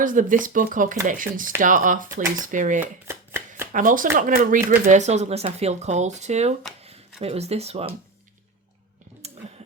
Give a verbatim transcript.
How does the, this book or connection start off, please, Spirit? I'm also not going to read reversals unless I feel called to. It was this one.